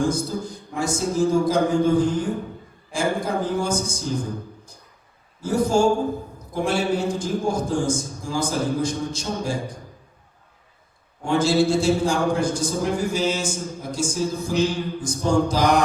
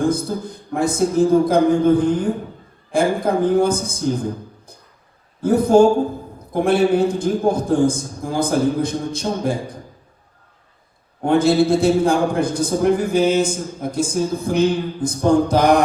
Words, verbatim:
mas seguindo o caminho do rio, é um caminho acessível. E o fogo, como elemento de importância na nossa língua, chama de Chombeca, onde ele determinava para a gente a sobrevivência, aquecer do frio, espantar,